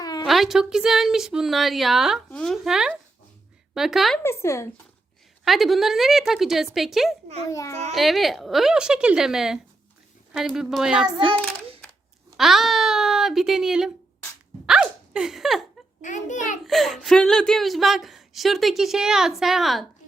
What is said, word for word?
Ay çok güzelmiş bunlar ya. Hı? Ha? Bakar mısın? Hadi bunları nereye takacağız peki? Boya. Evet, öyle o şekilde mi? Hadi bir baba yapsın. Aa, bir deneyelim. Ay! Fırlatıyormuş bak. Şuradaki şeye at Serhan.